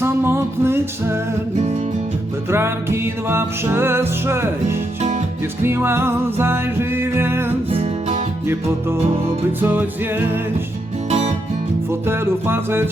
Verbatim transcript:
Samotny czerw, Petrarki dwa przez sześć. Nie skniła, zajrzyj więc, nie po to, by coś zjeść. W fotelu facet